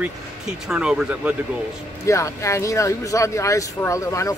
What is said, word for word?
Three key turnovers that led to goals. Yeah, and you know he was on the ice for a little. I know